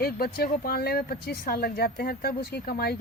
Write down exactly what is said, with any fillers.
एक बच्चे को पालने में पच्चीस साल लग जाते हैं, तब उसकी कमाई